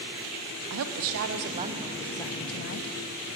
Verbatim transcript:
I hope the shadows above me reflect me tonight.